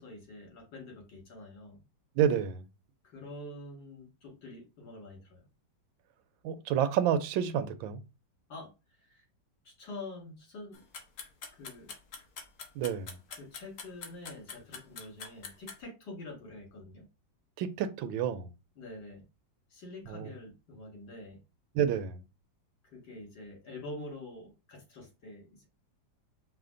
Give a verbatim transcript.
또 이제 락 밴드 몇 개 있잖아요. 네네. 그런 쪽들이 음악을 많이 들어요. 어 저 락 하나 추천해 주시면 안 될까요? 아 추천 추천 그 네. 그 최근에 제가 들었던 노래 중에 틱택톡이라는 노래가 있거든요. 틱택톡이요? 네네. 어. 실리카겔 음악인데 네네. 그게 이제 앨범으로 같이 들었을 때 이제